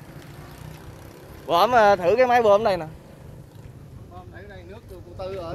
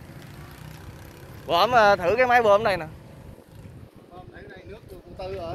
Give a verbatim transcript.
Bơm thử cái máy bơm này nè.